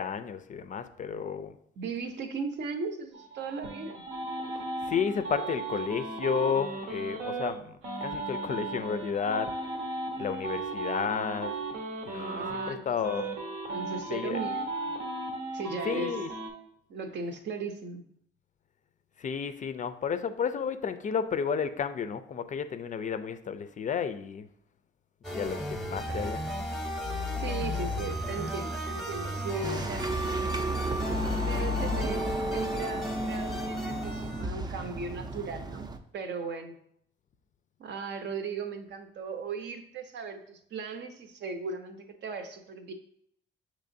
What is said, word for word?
años y demás, pero... ¿Viviste quince años? Eso es toda la vida. Sí, hice parte del colegio, eh, o sea, casi todo el colegio en realidad, la universidad, y siempre he estado... Entonces, cero miedo. Sí, ya sí. Eres, lo tienes clarísimo. Sí, sí, no, por eso, por eso me voy tranquilo, pero igual el cambio, ¿no? Como que ya tenía una vida muy establecida y ya lo que más ya. Sí, sí, sí, te entiendo, te entiendo. Un cambio natural, ¿no? Pero bueno. Ay, Rodrigo, me encantó oírte, saber tus planes y seguramente que te va a ir súper bien.